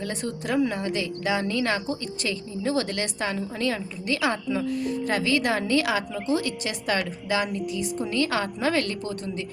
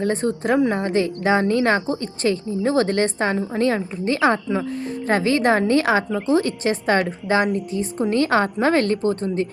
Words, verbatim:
మంగళసూత్రం నాదే, దాన్ని నాకు ఇచ్చేయి, నిన్ను వదిలేస్తాను అని అంటుంది ఆత్మ. రవి దాన్ని ఆత్మకు ఇచ్చేస్తాడు. దాన్ని తీసుకుని ఆత్మ వెళ్ళిపోతుంది.